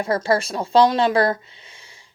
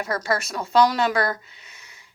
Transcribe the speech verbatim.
her personal phone number.